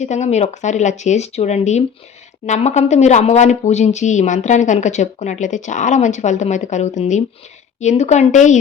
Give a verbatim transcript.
ఖచ్చితంగా మీరు ఒకసారి ఇలా చేసి చూడండి. నమ్మకంతో మీరు అమ్మవారిని పూజించి ఈ మంత్రాన్ని కనుక చెప్పుకున్నట్లయితే చాలా మంచి ఫలితం అయితే కలుగుతుంది. ఎందుకంటే